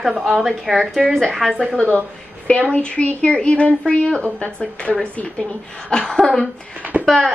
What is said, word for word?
of all the characters. It has like a little family tree here even for you. Oh, that's like the receipt thingy. Um, but